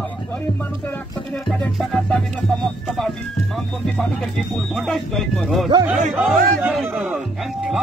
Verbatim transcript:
গরিব মানুষের একশো দিনের কাজের টাকার দাবিতে সমস্ত পার্টি বামপন্থী পার্টিদের বিপুল ভোটে জয় করুন।